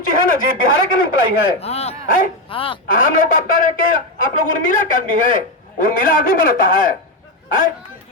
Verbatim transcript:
है ना जी, बिहार के एम्प्लाई है, है? हम लोग बात कर रहे कि आप लोग उर्मिला का आदमी है, उर्मिला आदमी बनता है, है?